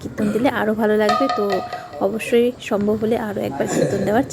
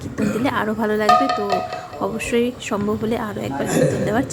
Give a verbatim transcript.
কীর্তন দিলে আরও ভালো লাগবে। তো অবশ্যই সম্ভব হলে আরও একবার কীর্তন দেওয়ার